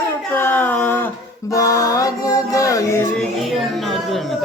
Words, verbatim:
బాగుగా ఎరిగి ఉన్న